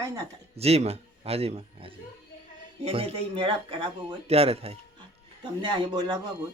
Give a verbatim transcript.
કાંઈ ના થાય. જી માં. હાજી માં. હાજી. એને તો મેળાપ કરાવવો હોય ત્યારે થાય. તમને અહીં બોલાવવા હોય